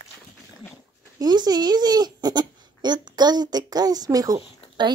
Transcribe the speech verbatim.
Easy, easy. Casi te caes, mijo.